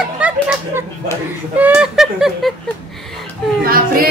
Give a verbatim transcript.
बापरे